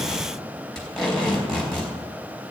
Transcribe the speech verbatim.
(no speech)